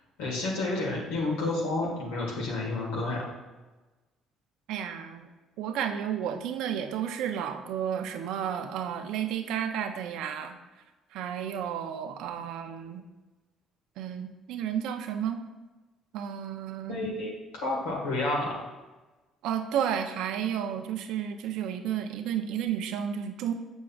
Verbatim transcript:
呃，现在有点英文歌荒，有没有推荐的英文歌呀？哎呀，我感觉我听的也都是老歌，什么呃 Lady Gaga 的呀，还有嗯嗯、那个人叫什么？呃 Lady Gaga、Rihanna，哦对，还有就是就是有一个一个一个女生，就是中